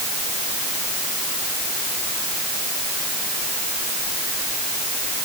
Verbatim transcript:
(no speech)